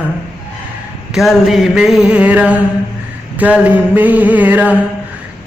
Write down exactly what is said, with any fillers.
Calimera, Calimera.